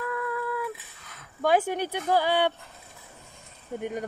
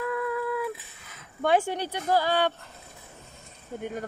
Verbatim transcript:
Boys, we need to go up.